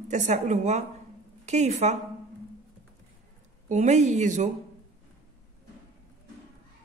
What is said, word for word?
التساؤل هو كيف أميز